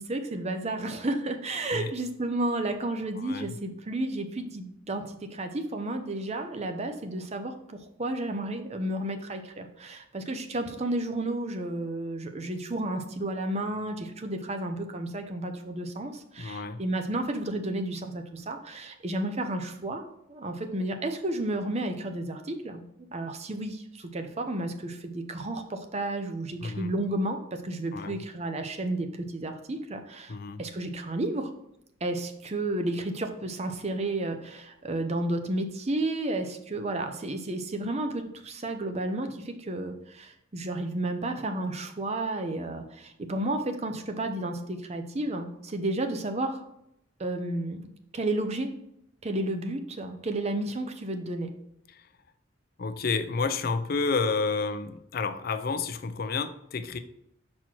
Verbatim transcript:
C'est vrai que c'est le bazar. Et Justement, là, quand je dis: «Je ouais. sais plus, j'ai plus d'identité créative», pour moi, déjà, la base, c'est de savoir pourquoi j'aimerais, heu, me remettre à écrire. Parce que je tiens tout le temps des journaux, je je j'ai toujours un stylo à la main, j'écris toujours des phrases un peu comme ça qui ont pas toujours de sens Ouais. et maintenant, en fait, je voudrais donner du sens à tout ça et j'aimerais faire un choix, en fait, me dire: «Est-ce que je me remets à écrire des articles? Alors si oui, sous quelle forme? Est-ce que je fais des grands reportages où Mmh j'écris mh. longuement parce que je vais plus Ouais. écrire à la chaîne des petits articles? Mmh mh. Est-ce que j'écris un livre? Est-ce que l'écriture peut s'insérer, heu heu, dans d'autres métiers? Est-ce que voilà, c'est c'est c'est vraiment un peu tout ça globalement qui fait que j'arrive même pas à faire un choix et heu et pour moi, en fait, quand je te parle d'identité créative, c'est déjà de savoir, hem, quel est l'objet, quel est le but, quelle est la mission que tu veux te donner. OK, moi je suis un peu, hem alors avant, si je comprends bien, tu écris